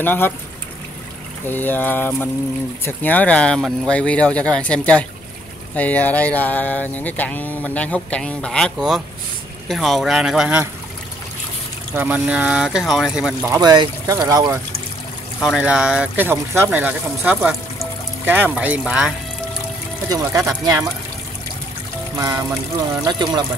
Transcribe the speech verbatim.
nó hết thì à, mình sực nhớ ra mình quay video cho các bạn xem chơi. Thì à, đây là những cái cặn mình đang hút cặn bã của cái hồ ra nè các bạn ha. Và mình à, cái hồ này thì mình bỏ bê rất là lâu rồi. Hồ này là cái thùng xốp này là cái thùng xốp à, cá bậy bạ, nói chung là cá tạp nham á. Mà mình nói chung là mình